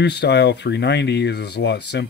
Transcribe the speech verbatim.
Style three ninety is a lot simpler.